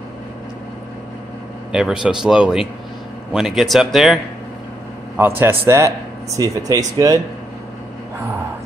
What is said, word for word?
ever so slowly. When it gets up there, I'll test that, see if it tastes good.